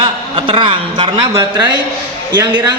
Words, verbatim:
terang karena baterai yang dirangkai